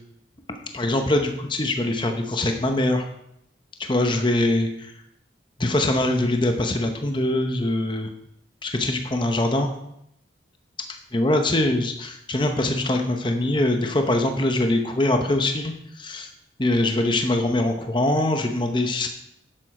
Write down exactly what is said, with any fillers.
Par exemple, là, du coup, tu sais, je vais aller faire des courses avec ma mère. Tu vois, je vais. Des fois, ça m'arrive de l'aider à passer la tondeuse. euh, Parce que, tu sais, du coup, on a un jardin. Et voilà, tu sais, j'aime bien passer du temps avec ma famille. Euh, Des fois, par exemple, là, je vais aller courir après aussi. Et euh, je vais aller chez ma grand-mère en courant. Je vais demander si